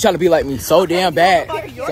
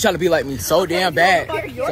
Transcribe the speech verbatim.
trying to be like me so damn bad.